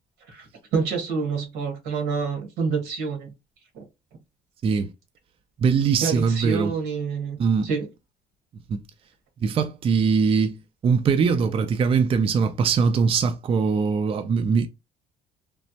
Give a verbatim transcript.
Non c'è solo uno sport, ma una fondazione. Sì, bellissimo, è vero. Tradizioni, Mm. sì. Mhm. Difatti, un periodo praticamente mi sono appassionato un sacco. a- mi-